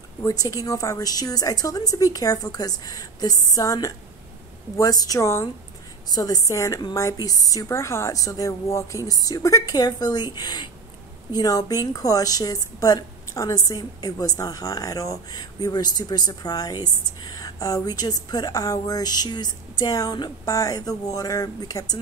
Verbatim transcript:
we're taking off our shoes. I told them to be careful because the sun was strong, so the sand might be super hot, so they're walking super carefully, you know, being cautious. But honestly, it was not hot at all. We were super surprised. Uh, we just put our shoes down by the water. We kept them